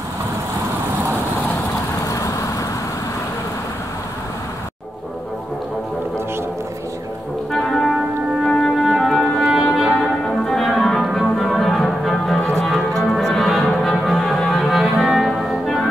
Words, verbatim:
(no speech)